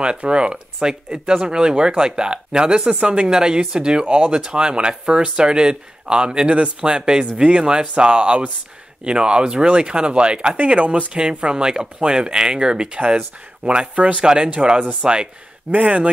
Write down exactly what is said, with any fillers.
my throat. It's like, it doesn't really work like that. Now, this is something that I used to do all the time. When I first started um, into this plant-based vegan lifestyle, I was, you know, I was really kind of like, I think it almost came from like a point of anger, because when I first got into it, I was just like, man, like,